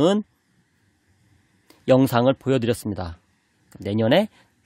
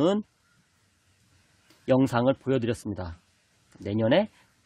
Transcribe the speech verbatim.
영상을 보여드렸습니다. 내년에